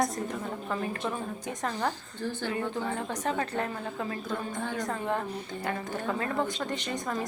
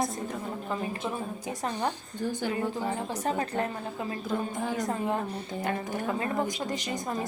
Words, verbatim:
असेल तर मला कमेंट करून नक्की सांगा. जो सर्व तुम्हाला कसा वाटलाय मला कमेंट करून नक्की सांगा. त्यानंतर कमेंट बॉक्समध्ये श्री स्वामी